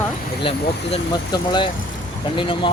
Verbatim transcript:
એટલે ઓક્સિજન મસ્ત મળે ઠંડીનો